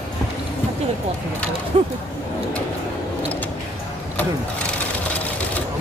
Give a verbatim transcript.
같이 될 것 같은데.